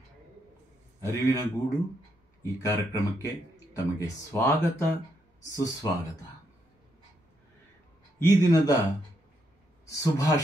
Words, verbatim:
ಅರಿವಿನ ಗೂಡು ಈ ಕಾರ್ಯಕ್ರಮಕ್ಕೆ ತಮಗೆ ಸ್ವಾಗತ ಸುಸ್ವಾಗತ. ಈ ದಿನದ ಸುಭಾಷಿತ